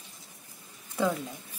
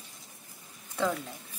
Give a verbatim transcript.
third line.